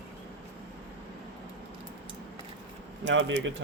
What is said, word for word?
That would be a good time.